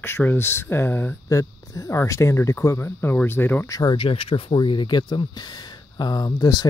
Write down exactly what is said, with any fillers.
extras uh, that are standard equipment. In other words, they don't charge extra for you to get them. Um, this